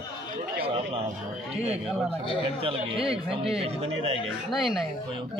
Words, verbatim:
ठीक अल्लाह ठीक ठीक नहीं रह गई नहीं नहीं